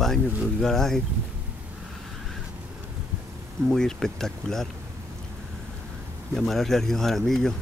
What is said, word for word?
baños, los garajes, muy espectacular. Llamar a Sergio Jaramillo